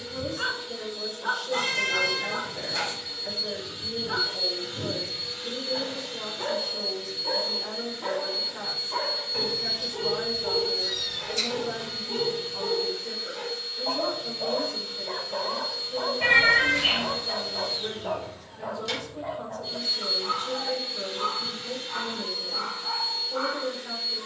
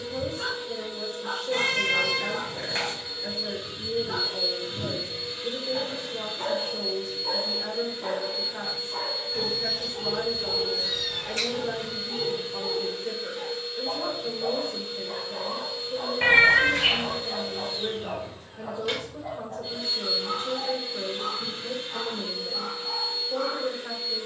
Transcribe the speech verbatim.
Posts that are more subjective and unfair are for nearly all employees. Many labor swaps and shows the unemployment effects. So the precious lot is on there, and the eligibility often differ. And what a most important point, the analysis of families written, results were constantly showing children pros conflict dominated. For the North African